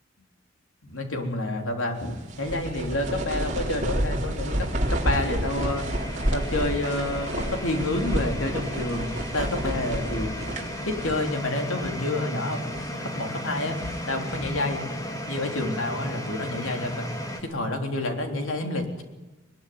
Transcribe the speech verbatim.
Nói chung là sao ta, nhảy dây thì lên cấp ba mới chơi nổi ra, có những cấp cấp ba thì tao tao chơi ờ, có thiên hướng về chơi trong trường. Ta cấp ba thì ít chơi, nhưng mà đang có hình như hồi nhỏ cấp một cấp hai á tao cũng có nhảy dây, nhưng ở trường tao á là tụi nó nhảy dây cho tao, cái thời đó coi như là nó nhảy dây giống lịch.